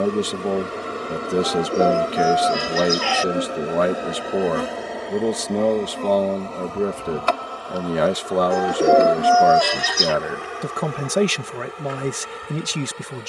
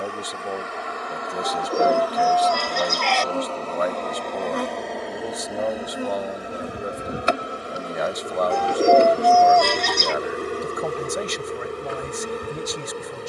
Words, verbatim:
Noticeable that this has been the case of late since the light was poor. Little snow has fallen or drifted, and the ice flowers are very sparsely scattered. Of compensation for it lies in its use before